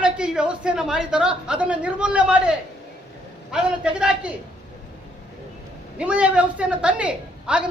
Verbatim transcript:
ಈ ವ್ಯವಸ್ಥೆಯನ್ನು ಮಾಡಿದರೋ ಅದನ್ನು ನಿರ್ಮೂಲನೆ ಮಾಡಿ, ಅದನ್ನು ತೆಗೆದುಹಾಕಿ, ನಿಮ್ಮದೇ ವ್ಯವಸ್ಥೆಯನ್ನು ತನ್ನಿ. ಆಗ